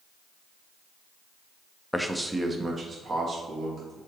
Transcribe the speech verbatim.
I shall see as much as possible of the